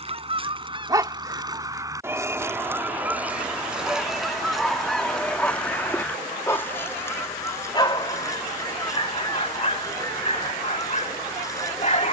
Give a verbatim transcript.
(no speech)